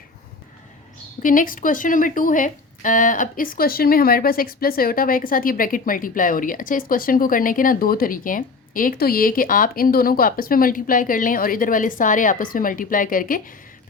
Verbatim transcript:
Okay, next question number two है। uh, अब इस क्वेश्चन में हमारे पास एक्स प्लस आयोटा वाई के साथ ये ब्रैकेट मल्टीप्लाई हो रही है। अच्छा, इस क्वेश्चन को करने के ना दो तरीके हैं। एक तो ये कि आप इन दोनों को आपस में मल्टीप्लाई कर लें और इधर वाले सारे आपस में मल्टीप्लाई करके